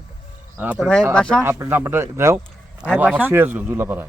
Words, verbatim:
আপনার নাম্বারটা দাও। আমার সিরাজগঞ্জ উল্লাপাড়া।